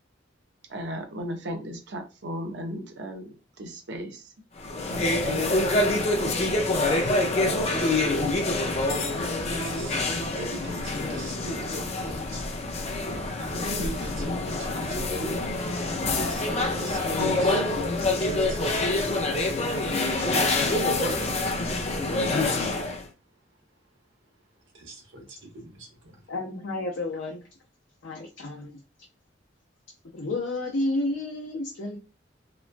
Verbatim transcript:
uh, want to thank this platform and um, this space. Eh, un caldito de costilla con arepa de queso y el juguito, por favor. Igual, un caldito de costilla con arepa y jugo, por favor. Um, hi everyone. I am. What is the